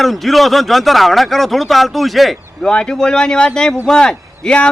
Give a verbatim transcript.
Zero છો John તો રાવણા કરો થોડું તો હાલતું છે. બોલવાની વાત નહીં ભૂપત. જે